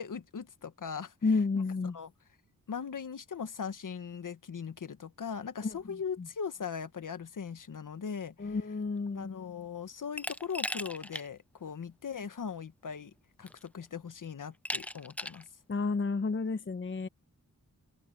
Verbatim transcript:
打打つとか、うん、なんかその満塁にしても三振で切り抜けるとか、なんかそういう強さがやっぱりある選手なので、うん、あのそういうところをプロでこう見てファンをいっぱい獲得してほしいなって思ってます。ああ、なるほどですね。